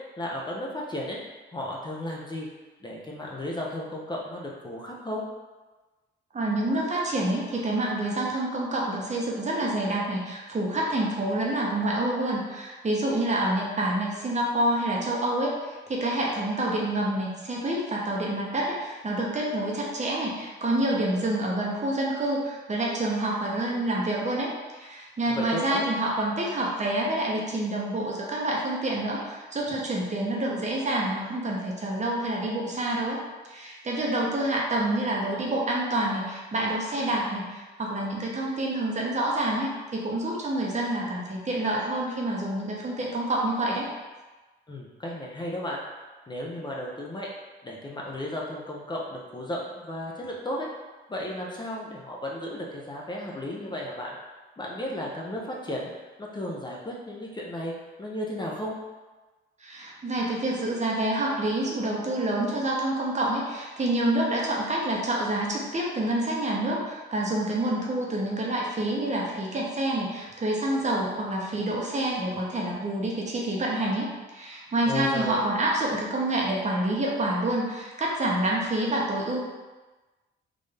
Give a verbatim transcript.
là ở các nước phát triển ấy, họ thường làm gì để cái mạng lưới giao thông công cộng nó được phủ khắp không? Ở những nước phát triển ấy, thì cái mạng lưới giao thông công cộng được xây dựng rất là dày đặc này, phủ khắp thành phố lẫn là vùng ngoại ô luôn. Ví dụ như là ở Nhật Bản này, Singapore hay là châu Âu ấy, thì cái hệ thống tàu điện ngầm này, xe buýt và tàu điện mặt đất ấy, nó được kết nối chặt chẽ này, có nhiều điểm dừng ở gần khu dân cư với lại trường học và nơi làm việc luôn ấy. Nhờ- Vậy Ngoài tốt ra thì quá. họ còn tích hợp vé với lại lịch trình đồng bộ giữa các loại phương tiện nữa, giúp cho chuyển tuyến nó được dễ dàng mà không cần phải chờ lâu hay là đi bộ xa đâu ấy. Cái việc đầu tư hạ tầng như là lối đi bộ an toàn này, bãi đỗ xe đạp này, hoặc là những cái thông tin hướng dẫn rõ ràng ấy, thì cũng giúp cho người dân là cảm thấy tiện lợi hơn khi mà dùng những cái phương tiện công cộng như vậy đấy. Ừm, cách này hay đó bạn. Nếu như mà đầu tư mạnh để cái mạng lưới giao thông công cộng được phủ rộng và chất lượng tốt ấy, vậy làm sao để họ vẫn giữ được cái giá vé hợp lý như vậy hả bạn? Bạn biết là các nước phát triển nó thường giải quyết những cái chuyện này nó như thế nào không? Về cái việc giữ giá vé hợp lý dù đầu tư lớn cho giao thông công cộng ấy, thì nhiều nước đã chọn cách là trợ giá trực tiếp từ ngân sách nhà nước và dùng cái nguồn thu từ những cái loại phí như là phí kẹt xe này, thuế xăng dầu hoặc là phí đỗ xe để có thể là bù đi cái chi phí vận hành ấy. Ngoài Ồ ra thì ra họ vậy. còn áp dụng cái công nghệ để quản lý hiệu quả luôn, cắt giảm lãng phí và tối ưu